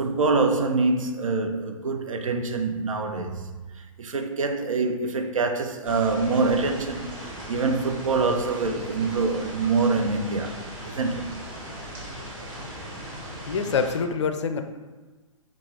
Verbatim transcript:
Football also needs uh, good attention nowadays. If it gets, if it catches uh, more attention, even football also will improve more in India, isn't it? Yes, absolutely. You are saying